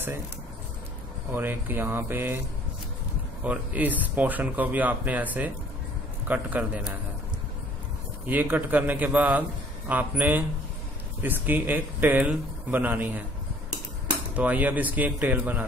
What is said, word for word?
से, और एक यहाँ पे, और इस पोर्शन को भी आपने ऐसे कट कर देना है। ये कट करने के बाद आपने इसकी एक टेल बनानी है। तो आइए अब इसकी एक टेल बना